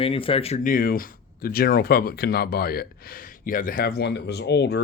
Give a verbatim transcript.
manufactured new, the general public cannot buy it. You had to have one that was older